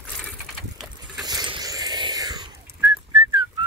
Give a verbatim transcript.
(no speech)